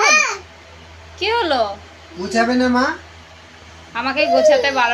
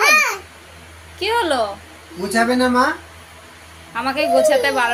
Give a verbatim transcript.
কি হলো? গোছাবে না মা? আমাকে গোছাতে